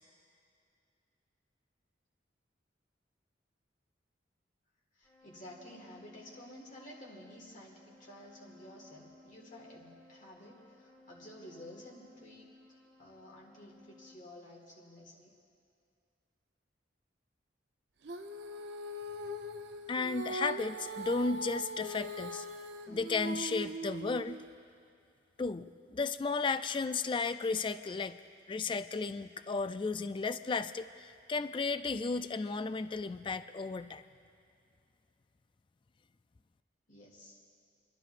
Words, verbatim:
Exactly, habit experiments are like a mini scientific trials on yourself. You try a habit, observe results, and tweak uh, until it fits your life seamlessly. And habits don't just affect us, they can shape the world too. The small actions like, recycle, like recycling or using less plastic can create a huge environmental impact over time. Yes.